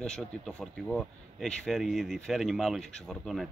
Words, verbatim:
ότι το φορτηγό έχει φέρει ήδη, φέρνει μάλλον και ξεφορτώνεται